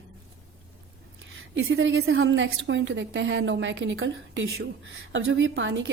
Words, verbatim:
इसी तरीके से हम नेक्स्ट पॉइंट देखते हैं नो मैकेनिकल टिश्यू। अब जब ये पानी के